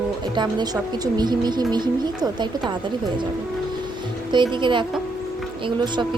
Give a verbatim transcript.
তো এটা আমাদের সব কিছু মিহি মিহি মিহি মিহি তো তাই একটু তাড়াতাড়ি হয়ে যাবে। তো এদিকে দেখো এগুলো সব